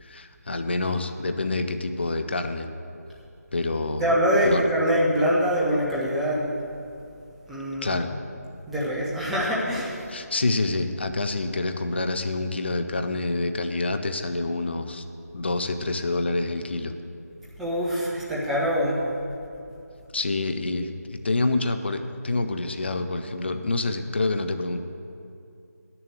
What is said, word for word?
Al menos depende de qué tipo de carne. Te Pero hablo de no, carne blanda, de buena calidad, mm, claro. de res. Sí, sí, sí. Acá si querés comprar así un kilo de carne de calidad te sale unos doce, trece dólares el kilo. Uf, está caro. Sí, y, y tenía mucha, por- tengo curiosidad, por ejemplo, no sé si, creo que no te pregunté